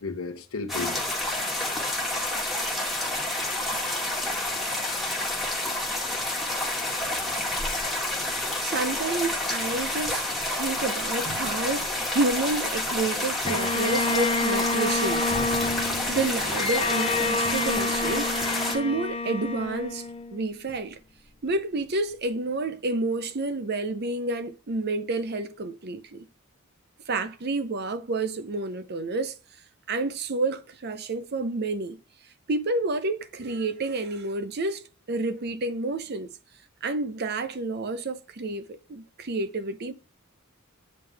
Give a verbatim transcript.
we were still paying. Sometimes I just think about how humans equated happiness with machines. The larger and faster the machine, the more advanced we felt. But we just ignored emotional well being and mental health completely. Factory work was monotonous and soul crushing for many. People weren't creating anymore, just repeating motions. And that loss of creav- creativity